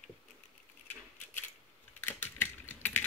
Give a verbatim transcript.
(no speech)